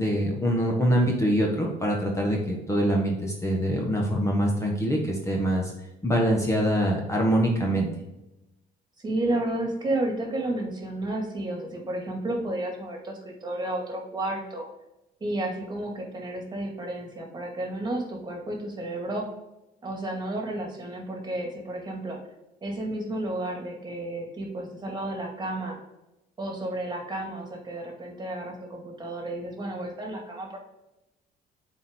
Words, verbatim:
de uno un ámbito y otro, para tratar de que todo el ambiente esté de una forma más tranquila y que esté más balanceada armónicamente. Sí, la verdad es que ahorita que lo mencionas, sí, o sea, si por ejemplo pudieras mover tu escritorio a otro cuarto y así como que tener esta diferencia para que al menos tu cuerpo y tu cerebro, o sea, no lo relacionen, porque si por ejemplo es el mismo lugar de que tipo estás al lado de la cama o sobre la cama, o sea, que de repente agarras tu computadora y dices, bueno, voy a estar en la cama